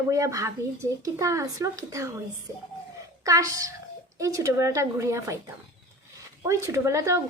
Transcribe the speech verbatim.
বইয়া ভাবি যে কিতা আসলো কিতা হয়েছে, কাশ এই ছোটোবেলাটা ঘুরিয়া পাইতাম। ওই ছোটোবেলাটাও